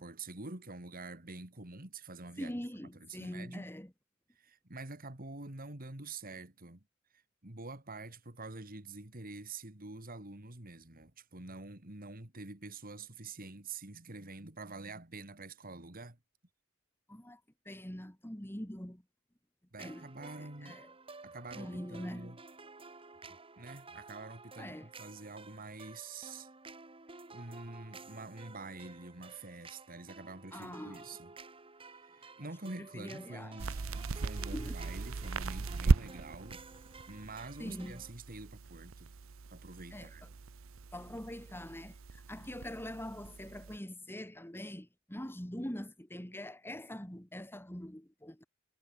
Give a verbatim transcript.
Porto Seguro, que é um lugar bem comum de se fazer uma viagem de Sim, formatura de ensino sim, médio, é. mas acabou não dando certo. Boa parte por causa de desinteresse dos alunos mesmo. Tipo, não, não teve pessoas suficientes se inscrevendo para valer a pena para a escola alugar. Ah, que pena, tão lindo. Que Daí pena, porque acabaram, é acabaram tão lindo, né? optando, né? Acabaram optando por É, fazer algo mais um, uma- um baile, uma festa. Eles acabaram preferindo ah, isso. Não acho que que eu eu preferia reclame, a foi um, viagem. foi um bom baile, foi um momento bem legal. Mas eu gostaria Sim, assim de ter ido para Porto, para é, aproveitar. para aproveitar, né? Aqui eu quero levar você para conhecer também umas dunas que tem, porque essa, essa duna do Ponta